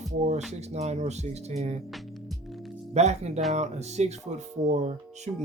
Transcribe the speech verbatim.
four, six nine, or six ten, backing down a six foot four shooting